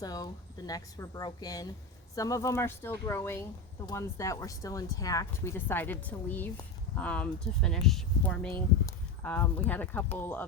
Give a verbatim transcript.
So the necks were broken. Some of them are still growing. The ones that were still intact, we decided to leave um, to finish forming. Um, we had a couple of